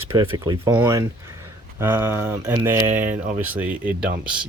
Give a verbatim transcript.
perfectly fine. Um, and then obviously it dumps